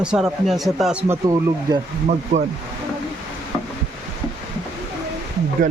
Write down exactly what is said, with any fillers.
Masarap niya sa taas matulog dyan, magkuhan.